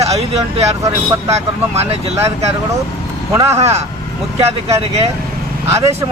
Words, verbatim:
ಐದು ಎಂಟು ಎರಡು ಸಾವಿರದ ಇಪ್ಪತ್ನಾಲ್ಕರಂದು ಮಾನ್ಯ ಜಿಲ್ಲಾಧಿಕಾರಿಗಳು ಪುನಃ ಮುಖ್ಯಾಧಿಕಾರಿಗೆ ಆದೇಶ